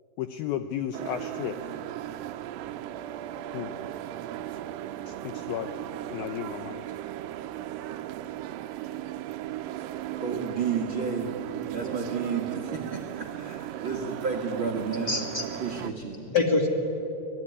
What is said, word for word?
which you abuse our strength. Speaks to our, and our human minds. Oh, D J, that's my D J. Listen, thank you, brother. Man. Appreciate you. Hey, Coach.